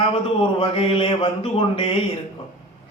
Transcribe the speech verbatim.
அதாவது ஒரு வகையிலே வந்து கொண்டே இருக்கும்.